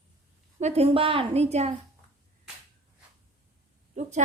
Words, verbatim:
มาถึงบ้านนี่จ้ะลูกชาย